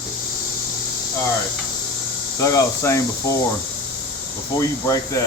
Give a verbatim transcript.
All right, so like I was saying before, before you break that